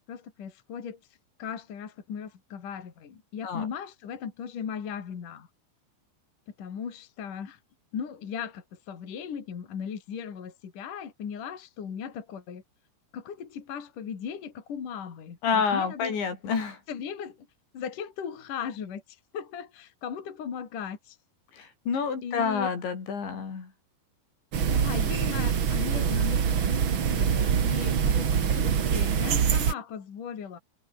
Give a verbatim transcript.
просто происходит каждый раз, как мы разговариваем. И я Так. понимаю, что в этом тоже и моя вина. Потому что, ну, я как-то со временем анализировала себя и поняла, что у меня такой какой-то типаж поведения, как у мамы. Вот мне А, надо понятно. всё время за кем-то ухаживать, кому-то помогать. Ну И да-да-да. Да, видимо, мне мне, э, в детстве я не сама позволила